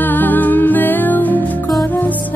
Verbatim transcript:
meu coração.